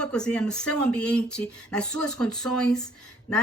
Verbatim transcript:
cozinha no seu ambiente, nas suas condições, né?